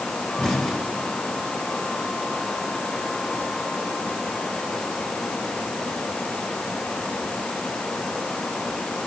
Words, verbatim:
(no speech)